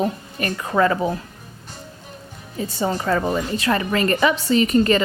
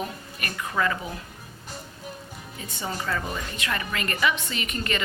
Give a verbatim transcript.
incredible. It's so incredible. Let me try to bring it up so you can get a